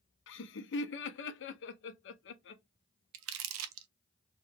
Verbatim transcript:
(no speech)